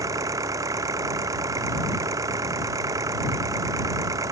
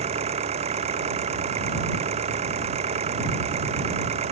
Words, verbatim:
(no speech)